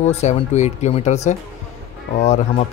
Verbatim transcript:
वो seven to eight kilometres है और हम